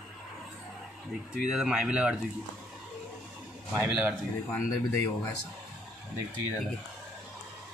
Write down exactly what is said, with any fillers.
देखते हुए दादा माई भी लगा चुकी माई भी लगा चुकी देखो अंदर भी दही होगा ऐसा देखते हुए दादा।